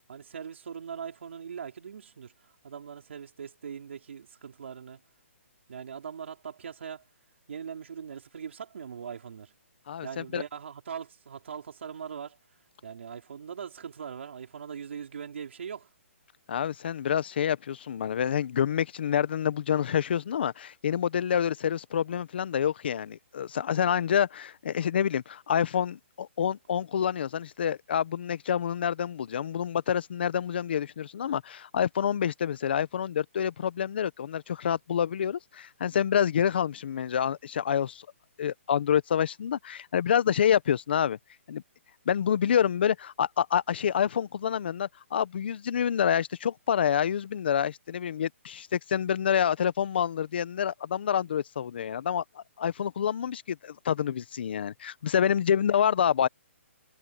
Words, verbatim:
Hani servis sorunları iPhone'un illaki duymuşsundur. Adamların servis desteğindeki sıkıntılarını. Yani adamlar hatta piyasaya yenilenmiş ürünleri sıfır gibi satmıyor mu bu iPhone'lar? Abi yani sen bayağı hatalı hatalı tasarımları var. Yani iPhone'da da sıkıntılar var. iPhone'a da yüzde yüz güven diye bir şey yok. Abi sen biraz şey yapıyorsun bana. Ben sen gömmek için nereden ne bulacağını şaşıyorsun ama yeni modellerde öyle servis problemi falan da yok yani. Sen, sen anca işte ne bileyim iPhone on, on kullanıyorsan işte ya bunun ek camını nereden bulacağım, bunun bataryasını nereden bulacağım diye düşünürsün ama iPhone on beşte mesela iPhone on dörtte öyle problemler yok. Onları çok rahat bulabiliyoruz. Hani sen biraz geri kalmışsın bence işte iOS Android savaşında. Yani biraz da şey yapıyorsun abi. Yani ben bunu biliyorum böyle a, a, şey iPhone kullanamayanlar aa bu yüz yirmi bin lira ya işte çok para ya yüz bin lira işte ne bileyim yetmiş seksen bin liraya telefon mu alınır diyenler adamlar Android savunuyor yani. Adam iPhone'u kullanmamış ki tadını bilsin yani. Mesela benim cebimde vardı abi